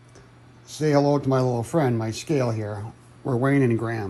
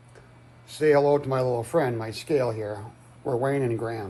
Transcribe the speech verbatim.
Say hello to my little friend, my scale here. We're weighing in grams.